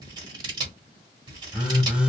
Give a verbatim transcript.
(no speech)